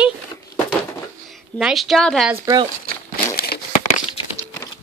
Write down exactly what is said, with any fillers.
Nice job, Hasbro.